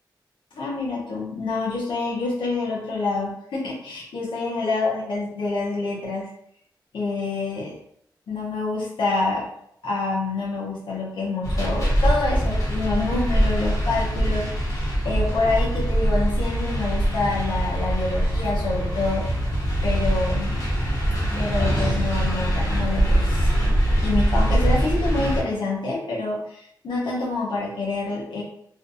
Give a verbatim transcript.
Ah, mira tú. No, yo estoy, yo estoy del otro lado. Yo estoy en el lado de las, de las letras. Eh, no me gusta, ah, no me gusta lo que es mucho, todo eso, los números, los cálculos. Eh, por ahí que te digo, en ciencias me gusta la, la biología sobre todo, pero, pero pues no, no, no, no es química, aunque la física es muy interesante, pero no tanto como para querer eh,